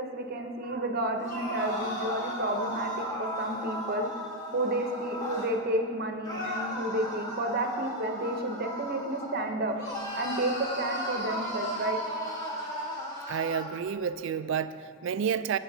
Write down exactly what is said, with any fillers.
As we can see, the gardening has usually problematic for some people who they see, who they take money and who they think. For that people, they should definitely stand up and take a stand for themselves, right? I agree with you, but many a time